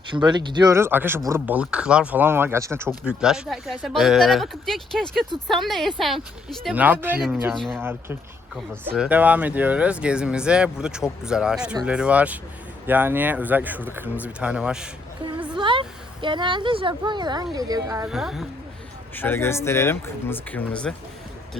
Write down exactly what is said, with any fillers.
Şimdi böyle gidiyoruz. Arkadaşlar burada balıklar falan var. Gerçekten çok büyükler. Evet arkadaşlar balıklara ee, bakıp diyor ki keşke tutsam da yesem. İşte ne yapayım böyle yani erkek kafası. Devam ediyoruz gezimize. Burada çok güzel ağaç evet. türleri var. Yani özellikle şurada kırmızı bir tane var. Kırmızılar genelde Japonya'dan geliyor galiba. Şöyle gösterelim. Kırmızı kırmızı.